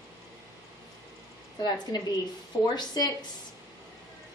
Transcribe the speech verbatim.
So that's going to be four, six,